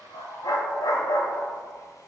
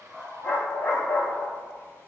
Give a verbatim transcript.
(no speech)